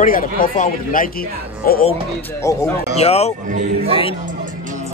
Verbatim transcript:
Already got a profile with Nike. Oh, oh, oh, oh. Yo.